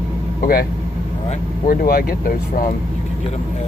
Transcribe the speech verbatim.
Okay. All right. Where do I get those from? You can get them at